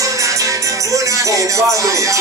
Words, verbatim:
Bombado.